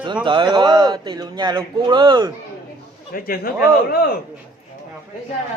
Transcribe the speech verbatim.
Sướng tới tỷ luôn nhà lục cu luôn. Cái chuyện hết cả luôn.